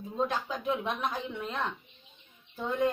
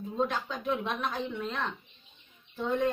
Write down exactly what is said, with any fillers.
দুটো ডাক্তার জোর বান্না খাই না তো